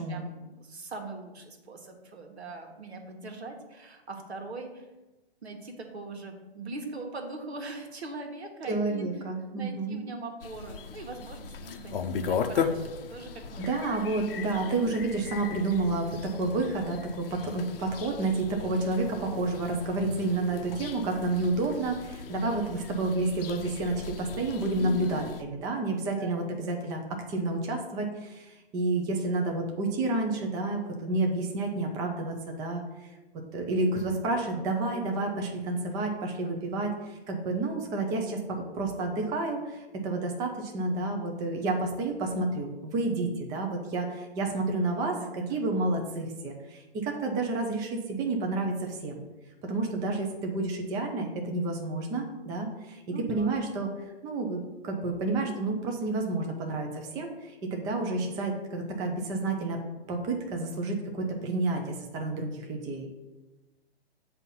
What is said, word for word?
Прям самый лучший способ, да, меня поддержать. А второй — найти такого же близкого по духу человека и Человека. найти в Мгм. нем опору. Ну и, возможно, с ним что-нибудь Амбигарта. закончить. Это тоже как Да, вот, да, ты уже, видишь, сама придумала вот такой выход, да, такой пот- подход, найти такого человека похожего, разговориться именно на эту тему, как нам неудобно. Давай вот мы с тобой вместе возле стеночки постоим, будем наблюдателями, да, не обязательно вот обязательно активно участвовать. И если надо вот уйти раньше, да, вот не объяснять, не оправдываться, да, вот, э, или кто-то спрашивает, давай, давай, пошли танцевать, пошли выпивать, как бы, ну, сказать, я сейчас по- просто отдыхаю, этого достаточно, да, вот э, я постою, посмотрю, вы идите, да, вот я, я смотрю на вас, какие вы молодцы все, и как-то даже разрешить себе не понравится всем, потому что даже если ты будешь идеальной, это невозможно, да, и ты Мгм. понимаешь, что, ну, как бы понимаешь, что, ну, просто невозможно понравиться всем, и тогда уже исчезает как такая бессознательная попытка заслужить какое-то принятие со стороны других людей.